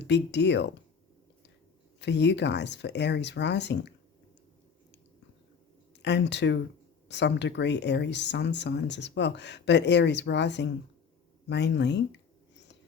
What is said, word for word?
big deal for you guys, for Aries rising, and to some degree Aries sun signs as well, but Aries rising mainly.